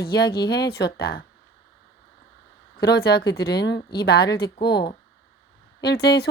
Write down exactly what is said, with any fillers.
이야기해 주었다. 그러자 그들은 이 말을 듣고 일제히